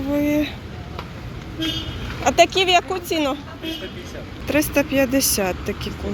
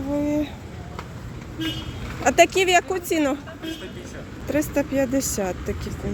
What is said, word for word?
Ви... А такі в яку ціну? триста п'ятдесят такі.